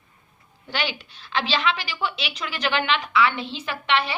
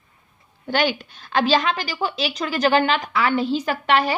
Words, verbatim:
Right right. अब यहाँ पे देखो एक छोड़ के जगन्नाथ आ नहीं सकता है,